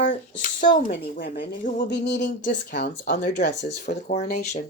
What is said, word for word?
are so many women who will be needing discounts on their dresses for the coronation.